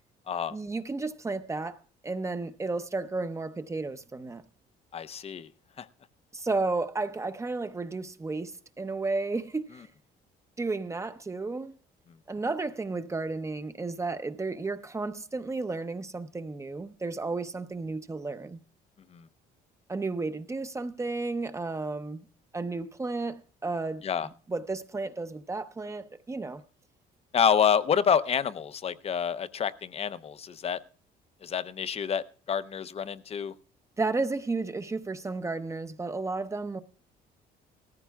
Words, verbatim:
Uh, You can just plant that, and then it'll start growing more potatoes from that. I see. So I, I kind of like reduce waste in a way Mm, doing that too. mm, Another thing with gardening is that it- there, you're constantly learning something new. There's always something new to learn. mhm. A new way to do something, um, a new plant, uh, Yeah. what this plant does with that plant, you know. Now, uh, what about animals? Like uh, attracting animals? Is that is that an issue that gardeners run into? That is a huge issue for some gardeners, but a lot of them